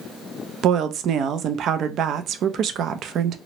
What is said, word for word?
Boiled snails and powdered bats were prescribed for